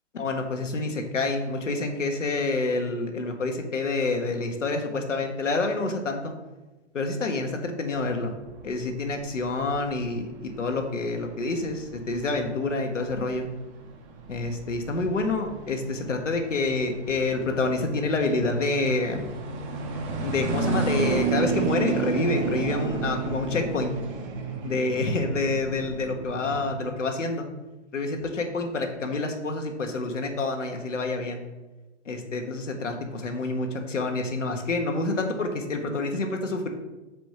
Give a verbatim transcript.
No, bueno, pues es un isekai. Muchos dicen que es el, el mejor isekai de, de la historia, supuestamente. La verdad, a mí no me gusta tanto. Pero sí está bien, está entretenido verlo. Es decir, tiene acción y, y todo lo que, lo que dices. Este, es de aventura y todo ese rollo. Este, y está muy bueno. Este, se trata de que el protagonista tiene la habilidad de, de ¿cómo se llama? De cada vez que muere, revive, revive a un, a, como a un checkpoint de, de, de, de lo que va, de lo que va haciendo. Revive ciertos checkpoints para que cambie las cosas y pues solucione todo, ¿no? Y así le vaya bien. Este, entonces se trata y pues hay muy mucha acción y así, no, es que no me gusta tanto porque el protagonista siempre está sufriendo